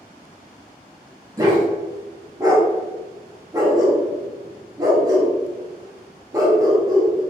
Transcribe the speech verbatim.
(no speech)